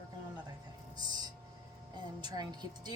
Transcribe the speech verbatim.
working on another things and trying to keep the